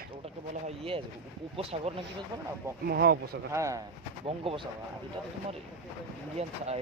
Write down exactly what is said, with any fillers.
ওটাকে বলা হয় ইয়ে উপসাগর নাকি বলবো না? হ্যাঁ উপসাগর, হ্যাঁ বঙ্গোপসাগর। আর এটা তো তোমার ইন্ডিয়ান